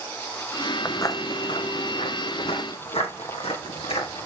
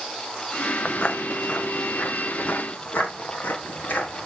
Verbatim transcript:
(no speech)